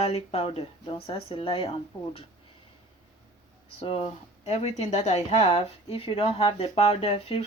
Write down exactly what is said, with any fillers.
garlic powder. Donc ça c'est l'ail en poudre. So everything that I have, if you don't have the powder, feel